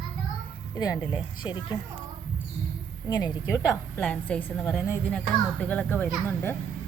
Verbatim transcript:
ഇത് കണ്ടില്ലേ, ശരിക്കും ഇങ്ങനെ ഇരിക്കും കേട്ടോ. പ്ലാന്റ് സൈസ് എന്ന് പറയുന്നത്. ഇതിനൊക്കെ മുട്ടുകളൊക്കെ വരുന്നുണ്ട്.